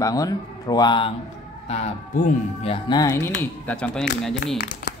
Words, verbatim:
bangun ruang tabung ya. Nah ini nih kita contohnya gini aja nih.